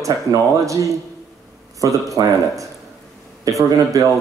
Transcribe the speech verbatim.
Technology for the planet. If we're going to build